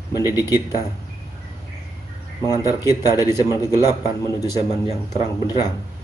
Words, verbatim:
mendidik kita, mengantar kita dari zaman kegelapan menuju zaman yang terang benderang.